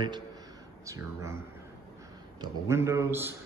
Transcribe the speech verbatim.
It's your um, double windows.